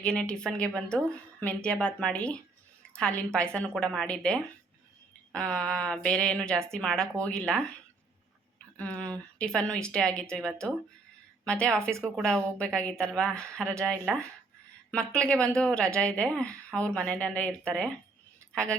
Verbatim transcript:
ಬೆಳಗ್ಗೆ ಟಿಫನ್ಗೆ ಬಂದು ಮೆಂತ್ಯ ಬಾತ್ ಮಾಡಿ ಹಾಲಿನ ಪಾಯಸನೂ ಕೂಡ ಮಾಡಿದ್ದೆ. ಬೇರೆ ಏನು ಜಾಸ್ತಿ ಮಾಡೋಕ್ಕೆ ಹೋಗಿಲ್ಲ. ಟಿಫನ್ನು ಇಷ್ಟೇ ಆಗಿತ್ತು ಇವತ್ತು. ಮತ್ತು ಆಫೀಸ್ಗೂ ಕೂಡ ಹೋಗ್ಬೇಕಾಗಿತ್ತಲ್ವ, ರಜಾ ಇಲ್ಲ. ಮಕ್ಕಳಿಗೆ ಬಂದು ರಜಾ ಇದೆ, ಅವ್ರ ಮನೆಯಲ್ಲೇ ಇರ್ತಾರೆ. ಹಾಗಾಗಿ